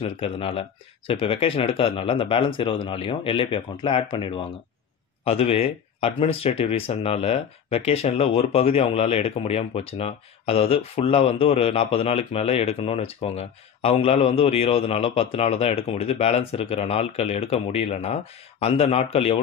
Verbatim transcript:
இருக்கிறதுனால. ஸோ இப்போ வெக்கேஷன் எடுக்கிறதுனால அந்த பேலன்ஸ் இருபது நாளையும் எல்ஏபி அக்கௌண்ட்டில் ஆட் பண்ணிவிடுவாங்க. அதுவே அட்மினிஸ்ட்ரேட்டிவ் ரீசன்னால் வெக்கேஷனில் ஒரு பகுதி அவங்களால எடுக்க முடியாமல் போச்சுன்னா, அதாவது ஃபுல்லாக வந்து ஒரு நாற்பது நாளுக்கு மேலே எடுக்கணும்னு வச்சுக்கோங்க, அவங்களால வந்து ஒரு இருபது நாளோ பத்து நாளோ தான் எடுக்க முடியுது, பேலன்ஸ் இருக்கிற நாட்கள் எடுக்க முடியலன்னா அந்த நாட்கள் எவ்வளோ